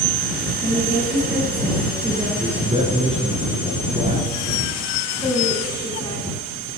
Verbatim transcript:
Definition. Why?